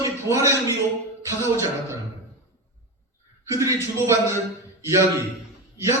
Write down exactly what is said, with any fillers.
부활의 의미로 다가오지 않았다는 거예요. 그들이 주고받는 이야기,